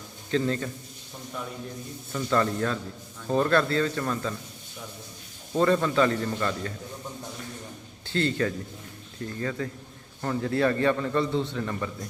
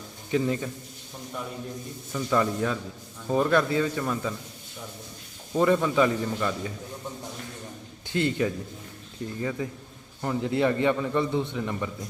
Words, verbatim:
ਕਿੰਨੇ ਕ ਸੰਤਾਲੀ ਦੀ ਜੀ ਸੰਤਾਲੀ ਹਜ਼ਾਰ ਦੀ ਹੋਰ ਕਰ ਦਈਏ ਵਿੱਚ ਮੰਤਨ ਕਰ ਦੋ ਪੂਰੇ ਪੰਤਾਲੀ ਦੀ ਮੁਕਾ ਦਈਏ ਠੀਕ ਹੈ ਜੀ ਠੀਕ ਹੈ। ਤੇ ਹੁਣ ਜਿਹੜੀ ਆ ਗਈ ਆਪਣੇ ਕੋਲ ਦੂਸਰੇ ਨੰਬਰ ਤੇ